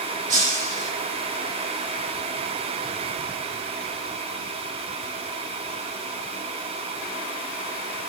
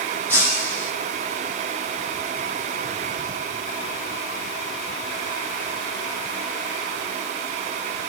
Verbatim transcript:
(no speech)